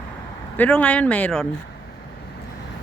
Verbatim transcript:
Pero ngayon mayroon.